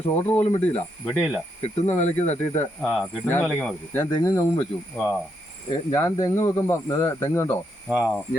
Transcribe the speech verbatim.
Order പോലും വിട്ടില്ല വിട്ടില്ല കിട്ടുന്ന വിലക്ക് തട്ടിയിട്ട് ഞാൻ തെങ്ങും കമ്പും വെച്ചു. ഞാൻ തെങ്ങ് വെക്കുമ്പോ തെങ്ങ് കണ്ടോ